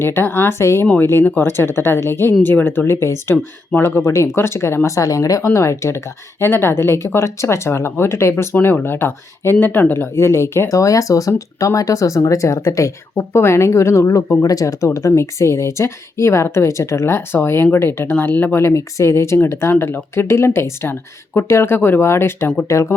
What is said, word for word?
ിട്ട് ആ സെയിം ഓയിലിൽ നിന്ന് കുറച്ചെടുത്തിട്ട് അതിലേക്ക് ഇഞ്ചി വെളുത്തുള്ളി പേസ്റ്റും മുളക് പൊടിയും കുറച്ച് ഗരം മസാലയും കൂടെ ഒന്ന് വഴറ്റിയെടുക്കുക. എന്നിട്ട് അതിലേക്ക് കുറച്ച് പച്ചവെള്ളം ഒരു ടേബിൾ സ്പൂണേ ഉള്ളൂ കേട്ടോ. എന്നിട്ടുണ്ടല്ലോ ഇതിലേക്ക് സോയാ സോസും ടൊമാറ്റോ സോസും കൂടെ ചേർത്തിട്ടേ ഉപ്പ് വേണമെങ്കിൽ ഒരു നുള്ളുപ്പും കൂടെ ചേർത്ത് കൊടുത്ത് മിക്സ് ചെയ്തേച്ച് ഈ വറുത്ത് വെച്ചിട്ടുള്ള സോയയും കൂടെ ഇട്ടിട്ട് നല്ലപോലെ മിക്സ് ചെയ്തേച്ചും എടുത്താണ്ടല്ലോ കിടിലൻ ടേസ്റ്റാണ്. കുട്ടികൾക്കൊക്കെ ഒരുപാട് ഇഷ്ടം. കുട്ടികൾക്ക്